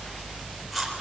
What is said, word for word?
(no speech)